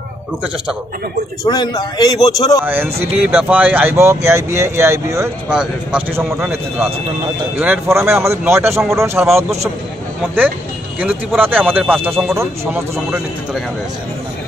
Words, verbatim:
রুখতে চেষ্টা করব। শুনেন, এই বছরও এনসিপি, বেফাই, আইবক, এআইবিএ, এআইবিও পাঁচটি সংগঠনের নেতৃত্ব আছে। ইউনাইটেড ফোরামে আমাদের নয়টা সংগঠন সারা ভারতবর্ষের মধ্যে, কিন্তু ত্রিপুরাতে আমাদের পাঁচটা সংগঠন, সমস্ত সংগঠনের নেতৃত্ব এখানে রয়েছে।